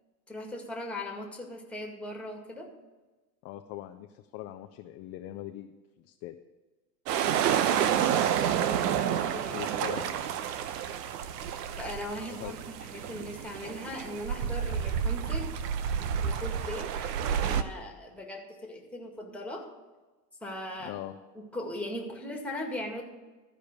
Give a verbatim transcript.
تروح تتفرج على ماتش في استاد بره وكده؟ اه طبعا نفسي اتفرج على ماتش ال- ريال مدريد في الاستاد. انا واحد برضه من الحاجات اللي نفسي اعملها ان انا احضر كونسرت لكول بلاي. أنا بجد فرقتي المفضله. ف اه وك- يعني كل سنه بيعملوا